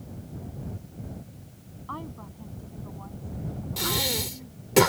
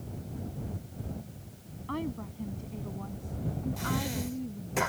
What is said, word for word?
I brought him to Ada once, and I believe in him.